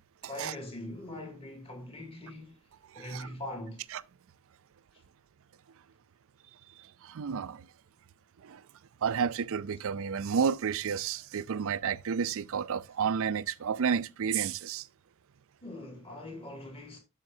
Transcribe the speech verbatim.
Privacy might be completely redefined. Huh. Perhaps it will become even more precious. People might actively seek out of online exp- offline experiences. Hmm, I already